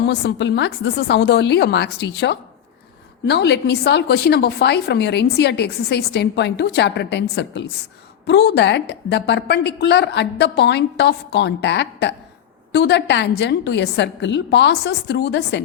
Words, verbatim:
More simple maths. This is Amudavalli, your maths teacher. Now let me solve question number five from your N C E R T exercise ten point two, chapter ten, circles. Prove that the perpendicular at the point of contact to the tangent to a circle passes through the center.